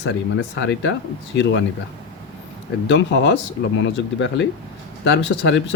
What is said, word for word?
চাৰি মানে চাৰিটা জিৰ' আনিবা একদম সহজ অলপ মনোযোগ দিবা খালি তাৰপিছত চাৰিৰ পিছত